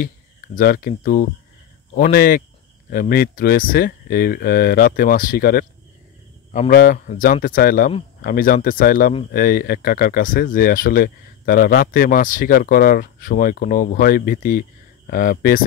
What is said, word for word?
যার কিন্তু অনেক মৃত রয়েছে এই রাতে মাছ শিকারের। আমরা জানতে চাইলাম আমি জানতে চাইলাম এই এক কাকার কাছে যে আসলে তারা রাতে মাছ শিকার করার সময় কোনো ভয় ভীতি পেয়েছে